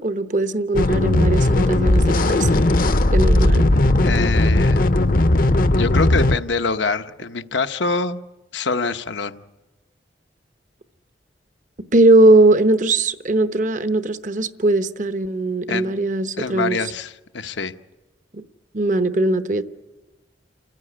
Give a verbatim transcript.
o lo puedes encontrar en varias otras zonas del país, en un lugar. Eh, yo creo que depende del hogar. En mi caso, solo en el salón. Pero en otros, en otra, en otras casas puede estar en, en En, varias en otras. varias, eh, sí. Vale, pero en la tuya